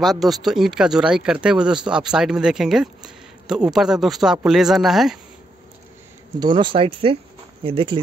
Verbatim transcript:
बाद दोस्तों ईंट का जोड़ाई करते हुए दोस्तों आप साइड में देखेंगे तो ऊपर तक दोस्तों आपको ले जाना है दोनों साइड से, ये देख लीजिए।